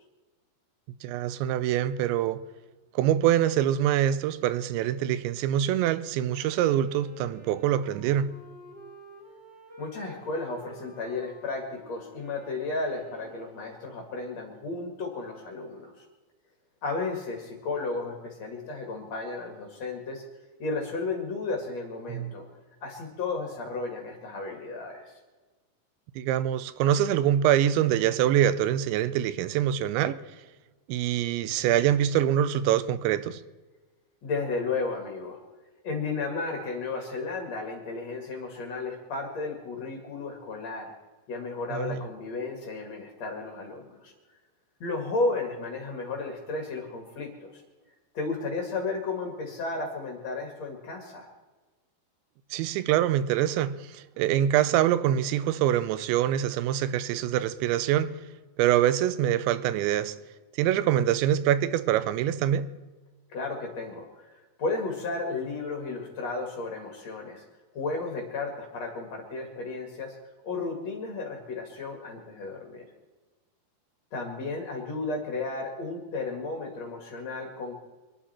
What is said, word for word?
Ya suena bien, pero ¿cómo pueden hacer los maestros para enseñar inteligencia emocional si muchos adultos tampoco lo aprendieron? Muchas escuelas ofrecen talleres prácticos y materiales para que los maestros aprendan junto con los alumnos. A veces psicólogos o especialistas acompañan a los docentes y resuelven dudas en el momento. Así todos desarrollan estas habilidades. Digamos, ¿conoces algún país donde ya sea obligatorio enseñar inteligencia emocional y se hayan visto algunos resultados concretos? Desde luego, amigo. En Dinamarca y Nueva Zelanda, la inteligencia emocional es parte del currículo escolar y ha mejorado la Vale. convivencia y el bienestar de los alumnos. Los jóvenes manejan mejor el estrés y los conflictos. ¿Te gustaría saber cómo empezar a fomentar esto en casa? Sí, sí, claro, me interesa. E- En casa hablo con mis hijos sobre emociones, hacemos ejercicios de respiración, pero a veces me faltan ideas. ¿Tienes recomendaciones prácticas para familias también? Claro que tengo. Puedes usar libros ilustrados sobre emociones, juegos de cartas para compartir experiencias o rutinas de respiración antes de dormir. También ayuda a crear un termómetro emocional con